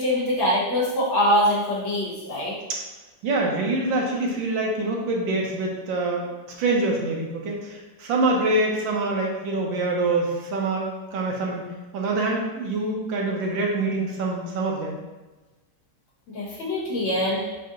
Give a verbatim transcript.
stay with the characters for hours and for days, right? Yeah, reels actually feel like, you know, quick dates with uh, strangers, maybe. Okay, some are great, some are like, you know, weirdos, some are kind of some. On the other hand, you kind of regret meeting some some of them. Definitely. And